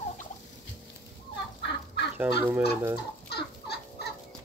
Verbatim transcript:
Ciao Momela.